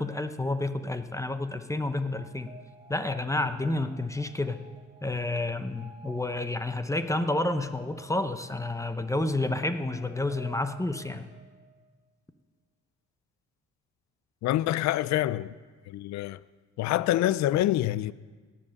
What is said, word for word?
ألف وهو بياخد ألف، انا باخد ألفين وهو بياخد ألفين. لا يا جماعه الدنيا ما بتمشيش كده. آم، ويعني هتلاقي الكلام ده بره مش موجود خالص. انا بتجوز اللي بحبه مش بتجوز اللي معاه فلوس يعني. عندك حق فعلا. ال- وحتى الناس زمان يعني